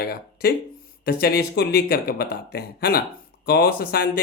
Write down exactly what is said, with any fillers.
ठीक। तो चलिए इसको लिख करके बताते हैं, है ना। Cos sine